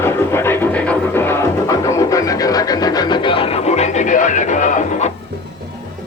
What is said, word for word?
அழகா